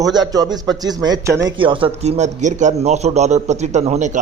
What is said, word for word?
दो हज़ार चौबीस पच्चीस में चने की औसत कीमत गिरकर नौ सौ डॉलर प्रति टन होने का